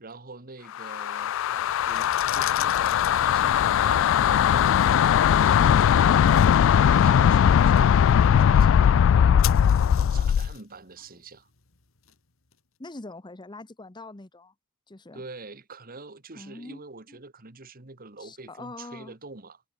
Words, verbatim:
然后那个。声响，那是怎么回事？垃圾管道那种，就是对，可能就是因为我觉得可能就是那个楼被风吹得动嘛，